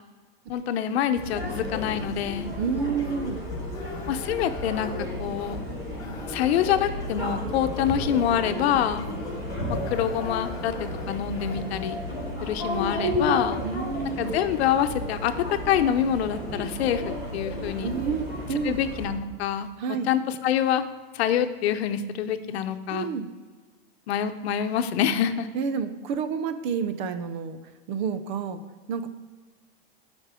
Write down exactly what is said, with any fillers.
本当ね、毎日は続かないので、うーん。まあ、せめてなんかこう、白湯じゃなくても紅茶の日もあれば、まあ、黒ごまラテとか飲んでみたりする日もあれば、なんか全部合わせて温かい飲み物だったらセーフっていう風にするべきなのか、もはい。うちゃんと白湯は白湯っていう風にするべきなのか、うん。迷迷いますね。えー、でも黒ごまティーみたいなのの方が、なんか